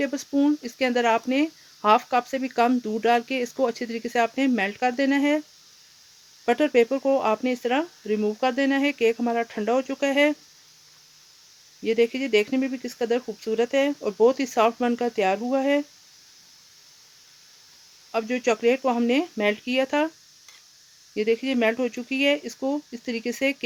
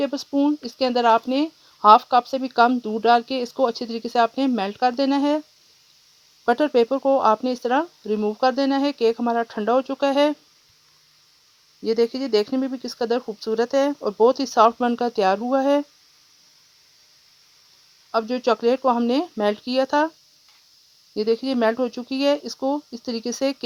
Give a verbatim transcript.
Table spoon इसके अंदर आपने हाफ कप से भी कम दूध डाल के इसको अच्छी तरीके से आपने मेल्ट कर देना है। बटर पेपर को आपने इस तरह रिमूव कर देना है। केक हमारा ठंडा हो चुका है। ये देखिए जी, देखने में भी किस कदर खूबसूरत है और बहुत ही सॉफ्ट बनकर तैयार हुआ है। अब जो चॉकलेट को हमने मेल्ट किया था, ये देखिए मेल्ट हो चुकी है। इसको इस तरीके से